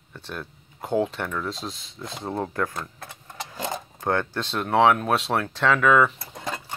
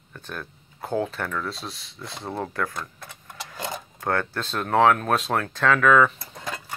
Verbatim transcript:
it's a coal tender. This is this is a little different, but this is a non-whistling tender.